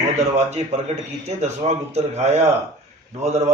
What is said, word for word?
नौ दरवाजे प्रगट कीते दसवां गुप्त रखाया। नौ दरवाजे